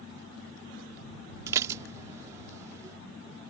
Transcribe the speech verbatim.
(no speech)